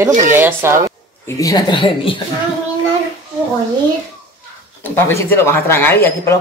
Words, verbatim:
Pero ya sabe. Y viene atrás de mí. Papi, si te lo vas a tragar y aquí pero